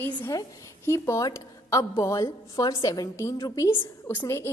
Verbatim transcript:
है he bought a ball for seventeen rupees. उसने एक